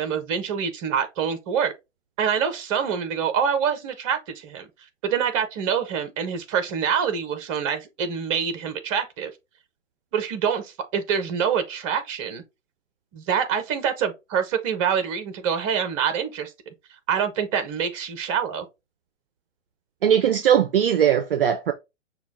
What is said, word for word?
them, eventually it's not going to work. And I know some women that go, "Oh, I wasn't attracted to him." But then I got to know him and his personality was so nice, it made him attractive. But if you don't, f- if there's no attraction, that I think that's a perfectly valid reason to go, "Hey, I'm not interested." I don't think that makes you shallow. And you can still be there for that person.